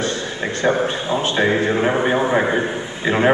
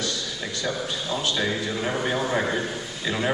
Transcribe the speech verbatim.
Except on stage, it'll never be on record. It'll never